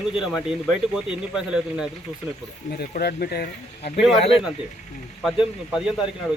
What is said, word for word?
Dengue జ్వరం అంటే ఎన్ని బయటకు పోతే ఎన్ని పైసలు అవుతున్నాయి చూస్తున్నాయి. ఇప్పుడు మీరు ఎప్పుడు అడ్మిట్ అయ్యారు? అడ్మిట్ అవ్వలేదు అంతే. పద్దెనిమిది పదిహేను తారీఖు నాడు